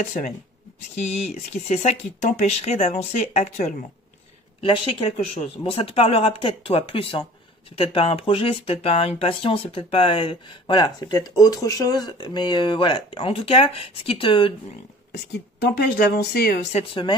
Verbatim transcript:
cette semaine. Ce qui, ce qui, c'est ça qui t'empêcherait d'avancer actuellement. Lâcher quelque chose. Bon, ça te parlera peut-être, toi, plus, hein. C'est peut-être pas un projet, c'est peut-être pas une passion, c'est peut-être pas... Euh, voilà, c'est peut-être autre chose, mais euh, voilà. En tout cas, ce qui te, ce qui t'empêche d'avancer euh, cette semaine,